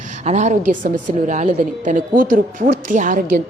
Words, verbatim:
అనారోగ్య సమస్యలు రాలేదని తన కూతురు పూర్తి ఆరోగ్యంతో